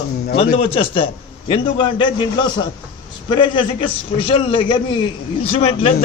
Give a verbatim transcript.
మందు వచ్చేస్తాయి. ఎందుకంటే దీంట్లో స్ప్రే చేసేకి స్పెషల్ ఏమి ఇన్స్ట్రుమెంట్ లేదు.